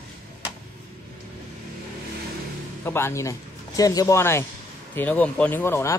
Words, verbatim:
Các bạn nhìn này, trên cái bo này thì nó gồm có những con ổ áp